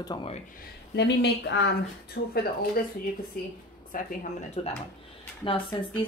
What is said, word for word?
Don't worry. Let me make um two for the oldest so you can see exactly how I'm gonna do that one. Now, since these